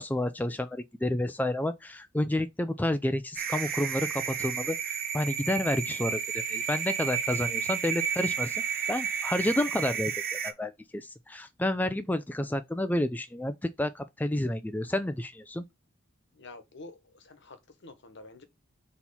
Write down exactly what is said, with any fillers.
var, çalışanların gideri vesaire var. Öncelikle bu tarz gereksiz kamu kurumları kapatılmalı. Hani gider vergisi olarak ödemeyiz. Ben ne kadar kazanıyorsam devlet karışmasın. Ben harcadığım kadar devlet benden vergi kessin. Ben vergi politikası hakkında böyle düşünüyorum. Yani bir tık daha kapitalizme giriyor. Sen ne düşünüyorsun? Ya bu sen haklısın o konuda bence.